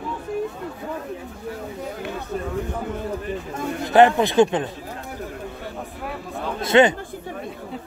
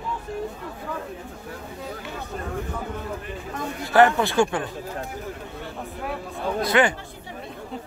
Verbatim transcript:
Šta je poskupilo? Sve je poskupilo. Sve?